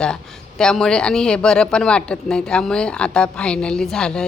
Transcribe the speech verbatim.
शकता. त्यामुळे आणि हे बरं पण वाटत नाही. त्यामुळे आता फायनली झालं